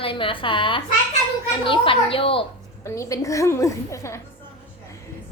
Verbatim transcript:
อะไรมาคะอันนี้ฟันโยกอันนี้เป็นเครื่องมือนะคะ